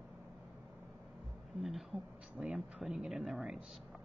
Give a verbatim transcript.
And then hopefully I'm putting it in the right spot.